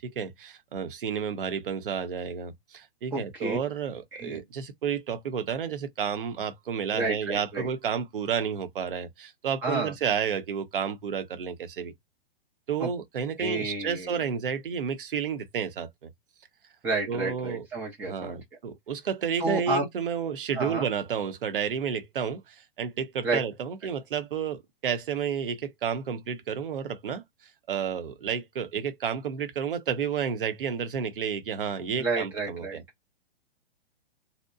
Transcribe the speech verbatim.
ठीक है? अ, सीने में भारीपन-सा आ जाएगा, ठीक है? तो ओके, और ओके। अ, जैसे कोई टॉपिक होता है ना, जैसे काम आपको मिला है राइट, या राइट, आपका राइट। कोई काम पूरा नहीं हो पा रहा है, तो आपको अंदर हाँ, से आएगा कि वो काम पूरा कर लें कैसे भी। तो कहीं न ओके। कहीं स्ट्रेस और एंग्ज़ायटी ये मिक्स फीलिंग देते हैं साथ में। Right, right, right. तो समझ गया, समझ हाँ, गया। तो उसका तरीका तो यही है कि आप फिर मैं वो हाँ, शेड्यूल हाँ। बनाता हूँ, उसका डायरी में लिखता हूँ एंड टिक करता राइट, रहता हूँ कि राइट। मतलब कैसे मैं ये एक-एक काम कंप्लीट करूँ और अपना अ, लाइक एक-एक काम कंप्लीट करूँगा तभी वो एंग्ज़ायटी अंदर से निकलेगी कि हाँ, ये काम राइट, खत्म राइट, हो गया। राइट।